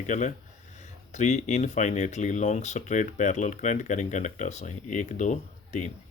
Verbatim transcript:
है three infinitely long straight parallel current carrying conductors हैं एक दो तीन।